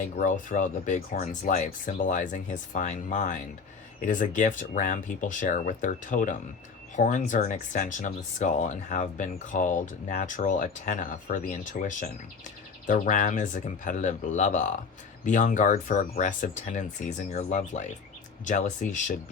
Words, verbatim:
may grow throughout the bighorn's life, symbolizing his fine mind. It is a gift ram people share with their totem. Horns are an extension of the skull and have been called natural antennae for the intuition. The ram is a competitive lover. Be on guard for aggressive tendencies in your love life. Jealousy should be